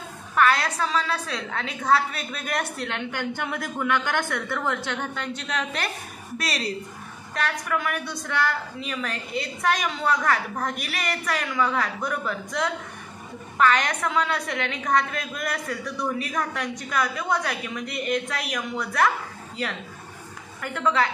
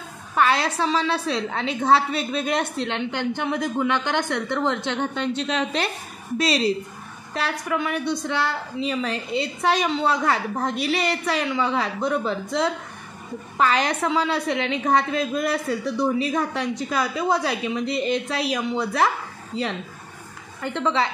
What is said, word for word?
पाया समान असेल आणि घात वेगवेगळे असतील आणि त्यांच्यामध्ये गुणाकार असेल तर वरच्या घातांची काय होते बेरीज। त्याचप्रमाणे दुसरा नियम आहे एचा यमवा घात भागिले एचा एनवा घात बरोबर जर पाया समान असेल आणि घात वेगवेगळे असेल तर दोन्ही घातांची काय होते वजाकी म्हणजे एचा यम वजा यन। इथं बघा